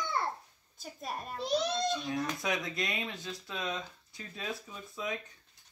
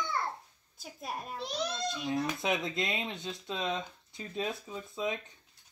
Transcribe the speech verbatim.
Check that out on our channel. And inside the game is just uh, two discs, it looks like.